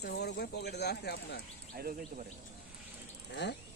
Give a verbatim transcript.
পকেটে আছে আপনার আইরো যাইতে পারে হ্যাঁ